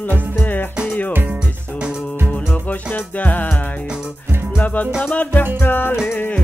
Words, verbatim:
nasteexiyo isu noqosho daayo labadnama dhextaale